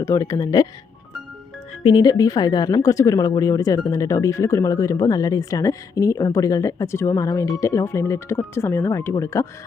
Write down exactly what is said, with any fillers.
ചേർത്ത് കൊടുക്കുന്നുണ്ട്. പിന്നീട് ബീഫ് ആയത് കാരണം കുറച്ച് കുരുമുളക് പൊടി കൂടി ചേർക്കുന്നുണ്ട് കേട്ടോ. ബീഫിൽ കുരുമുളക് വരുമ്പോൾ നല്ല ടേസ്റ്റാണ്. ഇനി പൊടികളുടെ പച്ച ചുവ മാറാൻ വേണ്ടിയിട്ട് ലോ ഫ്ലെയിമിലിട്ടിട്ട് കുറച്ച് സമയം ഒന്ന് വഴറ്റി കൊടുക്കുക.